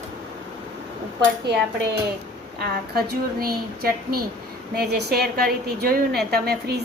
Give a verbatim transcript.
ઉપરથી આપણે આ ખજૂરની ચટણી ને જે શેર કરી હતી જોયું ને તમે, ફ્રીઝ